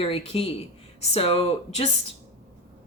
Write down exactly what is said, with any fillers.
very key. So just